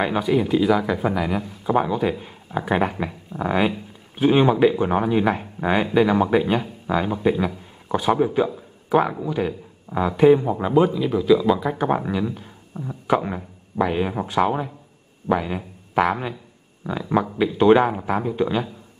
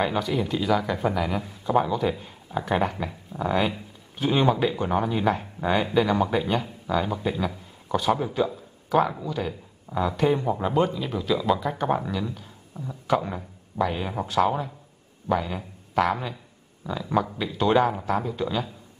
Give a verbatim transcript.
Đấy, nó sẽ hiển thị ra cái phần này nhé. Các bạn có thể à, cài đặt này. Đấy. Ví dụ như mặc định của nó là như này. Đấy, đây là mặc định nhé. Đấy, mặc định này. Có sáu biểu tượng. Các bạn cũng có thể à, thêm hoặc là bớt những cái biểu tượng bằng cách các bạn nhấn à, cộng này, bảy này, hoặc sáu này, bảy này, tám này. Đấy, mặc định tối đa là tám biểu tượng nhé.